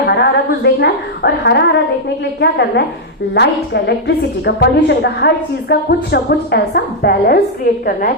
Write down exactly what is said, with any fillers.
हरा हरा कुछ देखना है और हरा हरा देखने के लिए क्या करना है, लाइट का, इलेक्ट्रिसिटी का, पॉल्यूशन का, हर चीज का कुछ ना कुछ ऐसा बैलेंस क्रिएट करना है